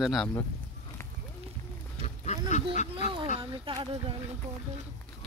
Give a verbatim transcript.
हाम्रो